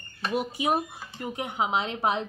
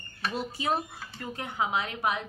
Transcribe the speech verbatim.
वो क्यों? क्योंकि हमारे बाल